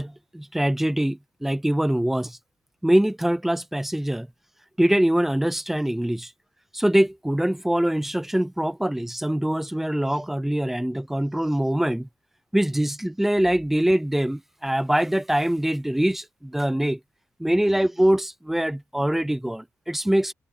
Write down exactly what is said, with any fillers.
tragedy, like even worse. Many third class passengers didn't even understand English, so they couldn't follow instruction properly. Some doors were locked earlier, and the control movement, which display like delayed them. Uh, by the time they reached the neck, many lifeboats were already gone. It makes